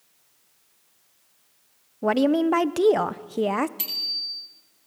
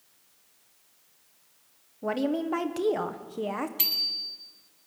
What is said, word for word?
What do you mean by deal? He asked.